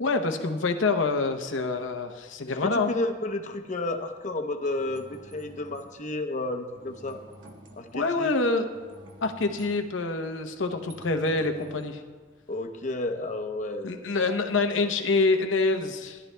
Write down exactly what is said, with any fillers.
Ouais, parce que Foo Fighter, euh, c'est euh, c'est Est-ce que Nirvana, tu hein. connais un peu les trucs euh, hardcore en mode euh, Betrayed de Martyr, euh, les trucs comme ça? Ouais, ouais, Archetype? euh, Archetype, euh, Slaughter to Prevail et compagnie. Ok, alors ouais. N- Nine Inch Nails,